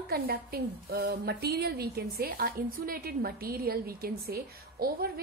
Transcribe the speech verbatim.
conducting uh, material, we can say, a insulated material, we can say, over which